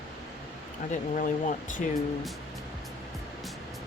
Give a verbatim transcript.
I didn't really want to